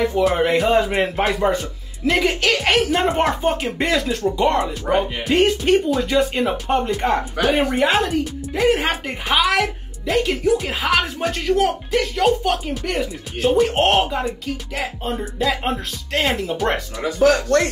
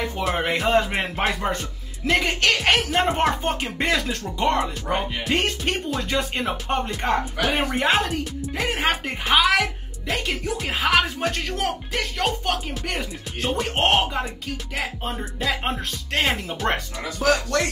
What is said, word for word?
for a husband, vice versa. Nigga, it ain't none of our fucking business regardless, bro. Right, yeah. These people is just in the public eye. Right. But in reality, they didn't have to hide. They can, you can hide as much as you want. This your fucking business. Yeah. So we all gotta keep that under that understanding abreast. No, that's but wait.